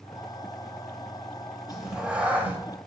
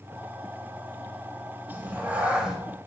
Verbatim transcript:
(no speech)